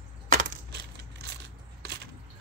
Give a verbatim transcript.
(no speech)